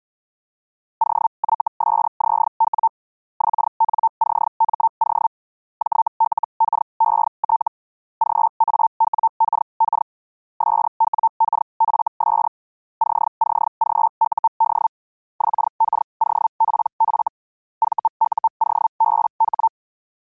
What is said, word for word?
(no speech)